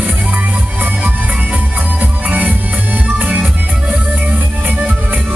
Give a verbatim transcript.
(no speech)